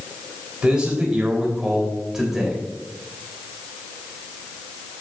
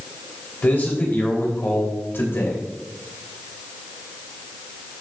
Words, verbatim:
This is the era we call today.